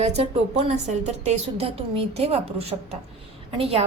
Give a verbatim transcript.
याचं टोपण असेल तर ते सुद्धा तुम्ही इथे वापरू शकता. आणि या